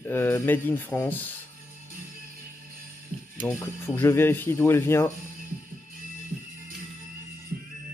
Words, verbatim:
euh, Made in France. Donc, il faut que je vérifie d'où elle vient.